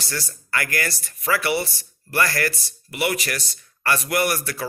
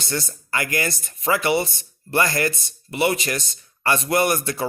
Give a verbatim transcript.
against freckles, blackheads, blotches, as well as the